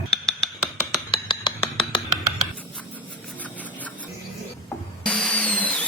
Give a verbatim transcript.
(no speech)